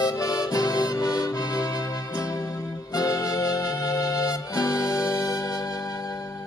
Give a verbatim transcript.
(no speech)